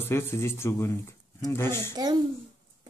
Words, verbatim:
Остается здесь треугольник. Ну, дальше.